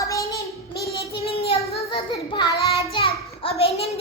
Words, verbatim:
O benim milletimin yıldızıdır, parlayacak. O benim